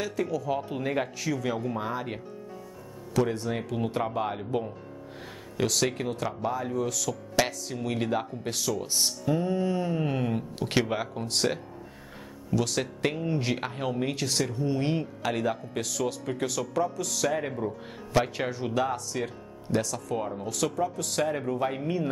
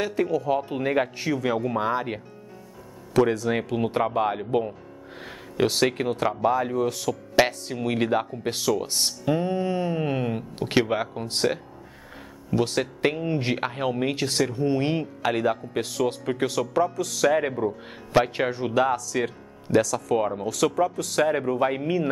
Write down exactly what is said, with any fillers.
tem um rótulo negativo em alguma área, por exemplo, no trabalho, bom, eu sei que no trabalho eu sou péssimo em lidar com pessoas. Hum, o que vai acontecer? Você tende a realmente ser ruim a lidar com pessoas porque o seu próprio cérebro vai te ajudar a ser dessa forma. O seu próprio cérebro vai minar